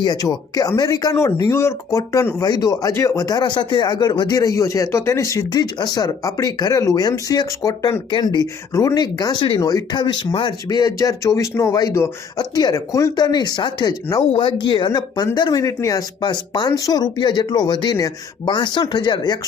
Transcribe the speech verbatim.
છો કે અમેરિકાનો New York cotton વાયદો આજે વધારા સાથે આગળ વધી રહ્યો છે તો તેની સીધી જ અસર આપણી ઘરેલું એમસીએક્સ કોટન કેન્ડી રૂની ગાંસડીનો અઠ્ઠાવીસ માર્ચ બે હજાર ચોવીસનો વાયદો અત્યારે ખુલતાની સાથે જ નવ વાગ્યે અને પંદર મિનિટની આસપાસ પાંચસો રૂપિયા જેટલો વધીને બાસઠ હજાર એકસો